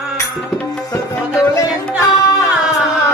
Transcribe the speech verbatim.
(no speech)